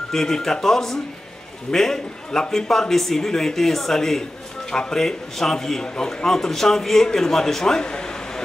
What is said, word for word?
deux mille quatorze, mais la plupart des cellules ont été installées après janvier. Donc entre janvier et le mois de juin,